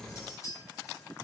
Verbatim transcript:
(no speech)